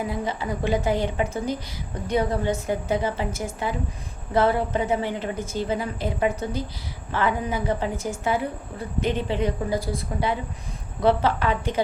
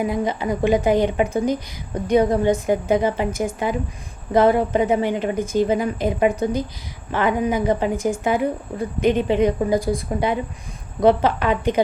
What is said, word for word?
ఘనంగా అనుకూలత ఏర్పడుతుంది. ఉద్యోగంలో శ్రద్ధగా పనిచేస్తారు. గౌరవప్రదమైనటువంటి జీవనం ఏర్పడుతుంది. ఆనందంగా పనిచేస్తారు. వృత్తిడి పెరగకుండా చూసుకుంటారు. గొప్ప ఆర్థిక